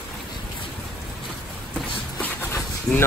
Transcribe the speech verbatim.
No.